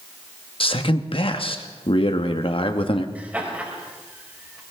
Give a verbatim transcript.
Second best, reiterated I with an